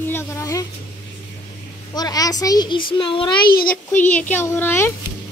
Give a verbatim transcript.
लग रहा है। और ऐसा ही इसमें हो रहा है। ये देखो ये क्या हो रहा है।